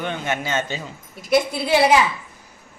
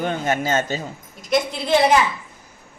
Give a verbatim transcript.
అన్నీ ఆపేసాం ఇటుకేసి తిరిగి వెళ్ళగా